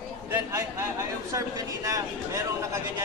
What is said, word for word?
Then I, I, I observed kanina, merong nakaganyan